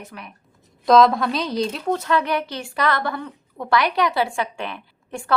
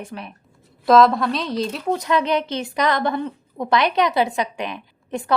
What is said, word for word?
इसमें। तो अब हमें ये भी पूछा गया कि इसका अब हम उपाय क्या कर सकते हैं। इसका